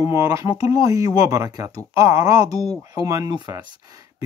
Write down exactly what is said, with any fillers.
ورحمة الله وبركاته. أعراض حمى النفاس.